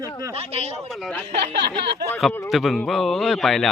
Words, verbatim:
ครับตะเบิ่งว่าเอ้ยไปแล้ว